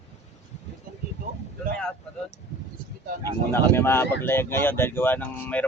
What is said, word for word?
Hindi muna kami makapag-live ngayon dahil gawa ng mayroon